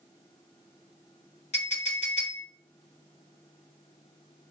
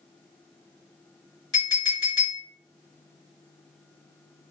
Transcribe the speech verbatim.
(no speech)